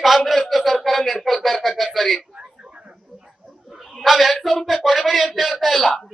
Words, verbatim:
ಕಾಂಗ್ರೆಸ್ ಸರ್ಕಾರ ನಡ್ಕೊಳ್ತಾ ಇರ್ತಕ್ಕಂಥ ರೀತಿ. ನಾವ್ ಎರಡ್ ಸಾವಿರ ರೂಪಾಯಿ ಕೊಡಬೇಡಿ ಅಂತ ಹೇಳ್ತಾ ಇಲ್ಲ.